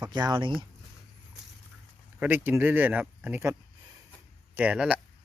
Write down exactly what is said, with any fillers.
ฝักยาวอะไรอย่างนี้ก็ได้กินเรื่อยๆนะครับอันนี้ก็แก่แล้วแหละ